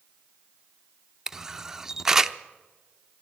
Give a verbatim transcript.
(no speech)